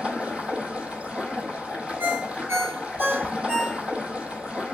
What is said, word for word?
(no speech)